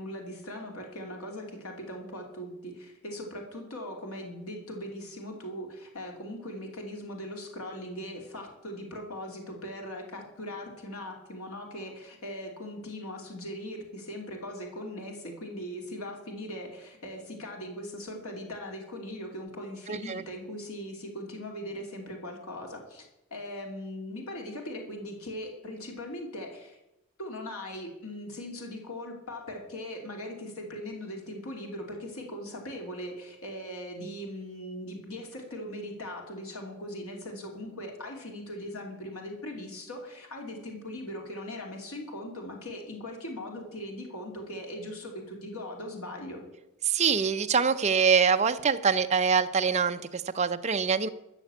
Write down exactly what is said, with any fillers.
nulla di strano perché è una cosa che capita un po' a tutti e soprattutto, come hai detto benissimo tu, eh, comunque il meccanismo dello scrolling è fatto di proposito per catturarti un attimo, no? Che eh, continua a suggerirti sempre cose connesse, quindi si va a finire, eh, si cade in questa sorta di tana del coniglio che è un po' infinita, in cui si, si continua a vedere sempre qualcosa. Ehm, mi pare di capire quindi che principalmente tu non hai mh, senso di colpa perché magari ti stai prendendo del tempo libero, perché sei consapevole eh, di, di, di essertelo meritato, diciamo così, nel senso comunque hai finito gli esami prima del previsto, hai del tempo libero che non era messo in conto, ma che in qualche modo ti rendi conto che è giusto che tu ti goda, o sbaglio? Sì, diciamo che a volte è altane è altalenante questa cosa, però in linea di